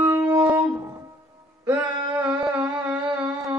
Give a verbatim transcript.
(no speech)